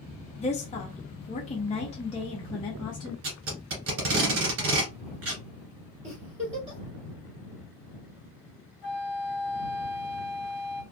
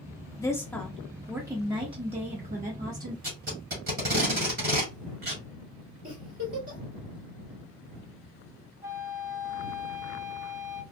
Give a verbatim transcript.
This thought, working night and day in Clement Austin.